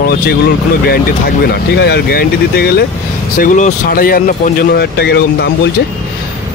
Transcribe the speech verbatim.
হচ্ছে এগুলোর কোনো গ্যারান্টি থাকবে না, ঠিক আছে। আর গ্যারান্টি দিতে গেলে সেগুলো ষাট হাজার না পঞ্চান্ন হাজার টাকা এরকম দাম বলছে।